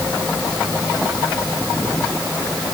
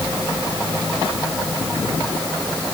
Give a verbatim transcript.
(no speech)